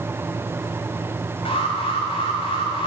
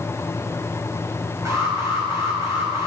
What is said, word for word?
(no speech)